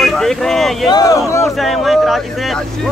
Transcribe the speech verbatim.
देख रहे हैं ये दूर से आए हुए हैं कराची से।